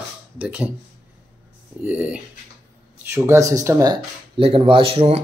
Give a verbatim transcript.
देखें ये sugar system है, लेकिन वाशरूम